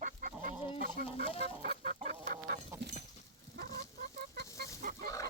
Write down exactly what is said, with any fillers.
Andare.